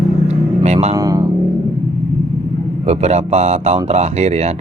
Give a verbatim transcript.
Memang beberapa tahun terakhir ya